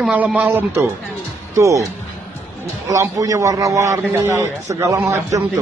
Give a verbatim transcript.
Malam-malam tuh, tuh lampunya warna-warni segala macam tuh.